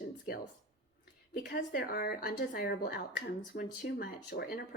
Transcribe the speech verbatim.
skills. Because there are undesirable outcomes when too much or inappropriate